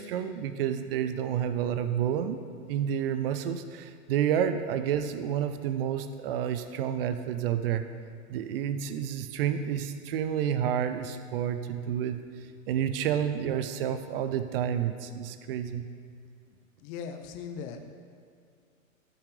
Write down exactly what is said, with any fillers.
strong because they don't have a lot of volume in their muscles. They are, I guess, one of the most uh, strong athletes out there. The- It's, it's extreme- extremely hard sport to do it, and you challenge yourself all the time. It's, it's crazy. Yeah, I've seen that.